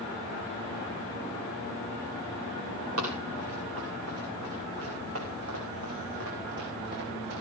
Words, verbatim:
(no speech)